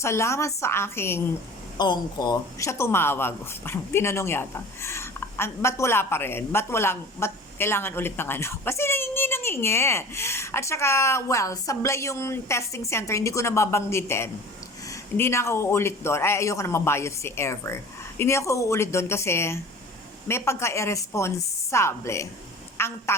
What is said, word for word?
Salamat sa aking ongko, siya tumawag. Parang tinanong yata, ba't wala pa rin? Ba't walang, ba't kailangan ulit ng ano? Kasi nangingi, nangingi. At saka, well, sablay yung testing center, hindi ko na babanggitin. Hindi na ako uulit doon. Ay, ayoko na mabias si ever. Hindi ako uulit doon kasi may pagka-irresponsable ang